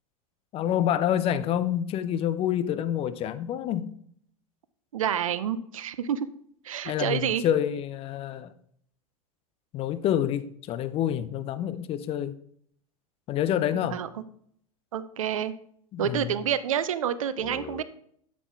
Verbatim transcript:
Alo bạn ơi, rảnh không? Chơi gì cho vui đi, tớ đang ngồi chán quá này. Rảnh. Hay là Chơi mình gì? chơi ờ, nối từ đi, trò này vui nhỉ, lâu lắm rồi cũng chưa chơi. Còn nhớ trò đấy không? Ờ, o- ok. Nối từ tiếng Ừ. Việt nhá, chứ nối từ tiếng Anh không biết.